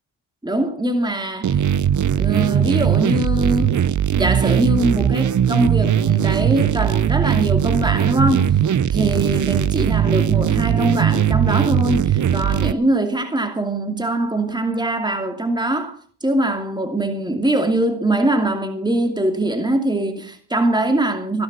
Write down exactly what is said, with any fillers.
Đúng, nhưng mà, ờ, ví dụ như giả sử như một cái công việc đấy cần rất là nhiều công đoạn, đúng không? Thì mình chỉ làm được một hai công đoạn trong đó thôi, còn những người khác là cùng join, cùng tham gia vào trong đó. Chứ mà một mình ví dụ như mấy lần mà mình đi từ thiện á, thì trong đấy là họ